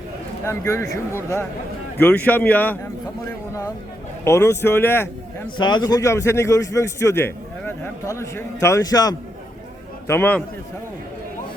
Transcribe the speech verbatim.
Hem görüşüm burada. Görüşem ya. Hem Samuray onu al. Onu söyle. Hem Sadık tanışın. Hocam seninle görüşmek istiyor de. Evet hem tanışın. Tanışam. Tamam. Hadi, sağ ol.